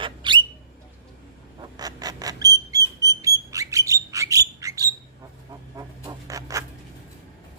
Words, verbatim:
(no speech)